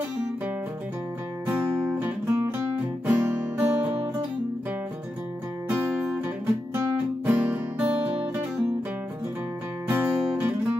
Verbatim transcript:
(no speech)